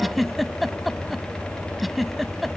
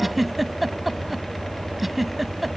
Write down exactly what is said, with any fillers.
(no speech)